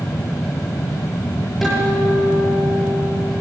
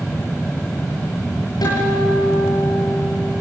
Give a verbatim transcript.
(no speech)